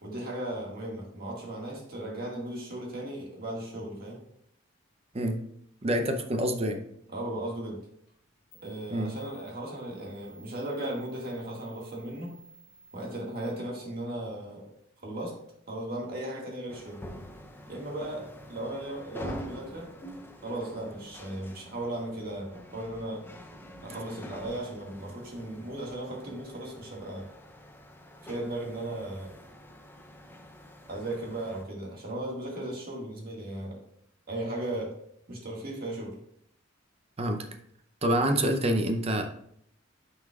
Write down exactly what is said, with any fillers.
ودي حاجة مهمة، ما اقعدش مع ناس ترجعني لمود الشغل تاني بعد الشغل، فاهم؟ امم ده انت بتكون قصده يعني. اه ببقى قصده جدا. آه، عشان امم أنا- خلاص انا يعني مش عايز ارجع للمود ده تاني، خلاص انا بفصل منه. وهيأت هيأت نفسي ان انا خلصت خلاص، بعمل اي حاجة تانية غير الشغل. يا اما بقى لو انا لو عندي مذاكرة، خلاص لا مش مش هحاول اعمل كده، هحاول ان انا اخلص اللي عليا عشان ما ما اخرجش من المود، عشان لو خرجت من المود خلاص مش هبقى فيا دماغي ان انا اذاكر بقى او كده، عشان هو المذاكرة ده الشغل بالنسبة لي يعني. اي حاجة مش ترفيه فيها شغل. فهمتك. طب انا عندي سؤال تاني. انت